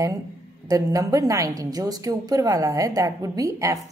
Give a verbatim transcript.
and the number nineteen जो उसके ऊपर वाला है दैट वुड बी एफ